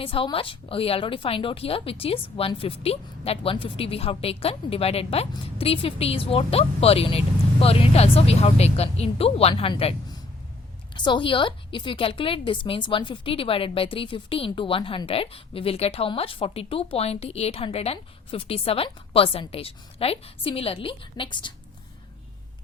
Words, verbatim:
is how much? We already find out here, which is one fifty. That one fifty we have taken divided by three fifty is what? The per unit. Per unit also we have taken into one hundred. So here if you calculate this, means one fifty divided by three fifty into one hundred, we will get how much? forty-two point eight five seven percentage, right? Similarly, next